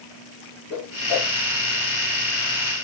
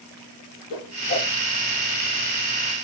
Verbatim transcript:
(no speech)